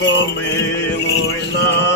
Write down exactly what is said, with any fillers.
помилуй нас.